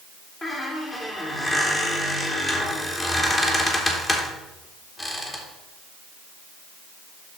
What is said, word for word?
(no speech)